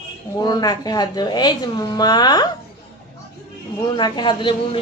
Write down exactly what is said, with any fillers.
বুড়ো নাকে হাত দেবো। এই যে মামা, বুড়ো নাকে হাত দিলে বুড়ো